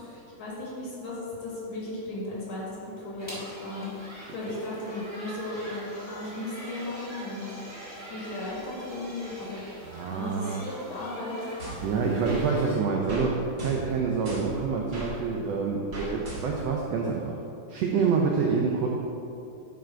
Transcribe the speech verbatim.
Ich weiß nicht, wie's, was das wirklich bringt, ein zweites Portfolio aufzubauen. Weil ich dachte mir so, ah, ich muss hier machen, wie viel weitergehen, aber das ist so Arbeit. Ja, ich weiß, ich weiß, was du meinst. Also, keine, keine Sorge. Guck mal, zum Beispiel, ähm, weißt du was? Ganz einfach. Schick mir mal bitte eben kurz